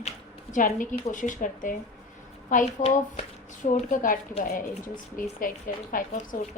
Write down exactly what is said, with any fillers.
जानने की कोशिश करते हैं। फाइव ऑफ सोर्ड का कार्ड क्या है एंजल्स प्लीज़ गाइड करें। Five of sword